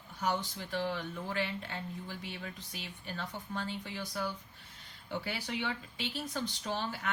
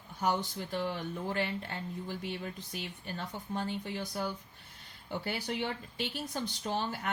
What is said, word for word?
house with a low rent, and you will be able to save enough of money for yourself. Okay, so you're taking some strong